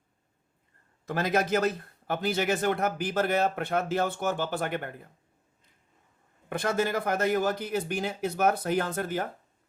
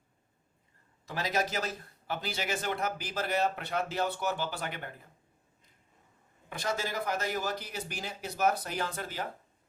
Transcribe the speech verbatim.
तो मैंने क्या किया भाई, अपनी जगह से उठा, बी पर गया, प्रसाद दिया उसको और वापस आके बैठ गया। प्रसाद देने का फायदा ये हुआ कि इस बी ने इस बार सही आंसर दिया